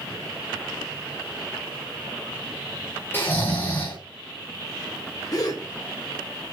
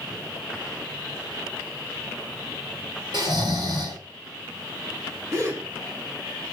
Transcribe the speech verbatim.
(no speech)